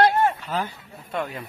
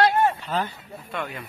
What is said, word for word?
Hah? Tahu ya.